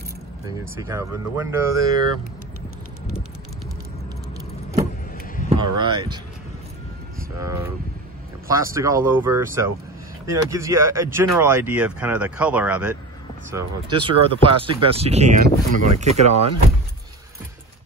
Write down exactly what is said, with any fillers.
You can see kind of in the window there. All right, so you know, plastic all over. So, you know, it gives you a, a general idea of kind of the color of it. So disregard the plastic best you can. I'm going to kick it on.